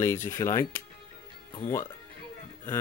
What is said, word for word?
if you like. And what